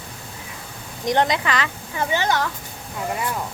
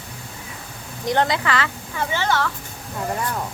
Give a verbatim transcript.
มีรถไหมคะหายไปแล้วเหรอหายไปแล้ว